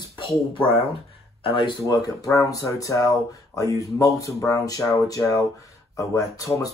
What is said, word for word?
Paul Brown, and I used to work at Brown's Hotel. I use Molton Brown shower gel, uh, where Thomas